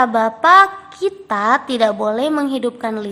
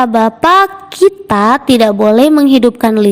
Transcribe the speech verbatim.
Bapak, kita tidak boleh menghidupkan listrik